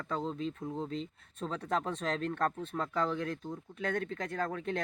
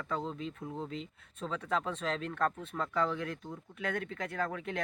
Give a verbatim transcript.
पत्तागोबी, फुलगोबी, सोबतच आपण सोयाबीन, कापूस, मका वगैरे, तूर कुठल्या जरी पिकाची लागवड केली